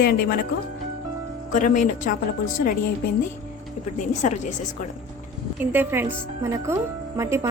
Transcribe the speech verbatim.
అండి మనకు కొర్రమీను చేపల పులుసు రెడీ అయిపోయింది. ఇప్పుడు దీన్ని సర్వ్ చేసేసుకోవడం. ఇంతే ఫ్రెండ్స్, మనకు మట్టి